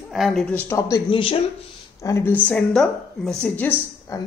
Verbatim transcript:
and it will stop the ignition and it will send the messages and